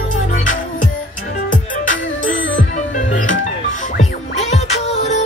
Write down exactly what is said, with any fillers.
(no speech)